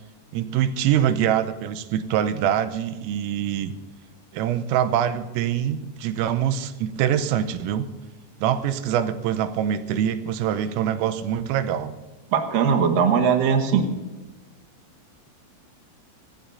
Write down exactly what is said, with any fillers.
intuitiva, guiada pela espiritualidade, e é um trabalho bem, digamos, interessante, viu? Dá uma pesquisada depois na apometria que você vai ver que é um negócio muito legal. Bacana, vou dar uma olhada aí assim.